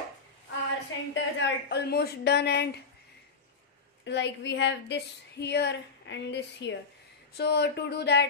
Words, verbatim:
our centers are almost done, and like we have this here and this here. So to do that,